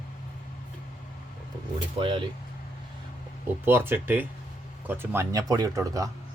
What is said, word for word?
അപ്പോൾ കൂടിപ്പോയാൽ ഉപ്പ് കുറച്ചിട്ട് കുറച്ച് മഞ്ഞപ്പൊടി ഇട്ട് കൊടുക്കുക.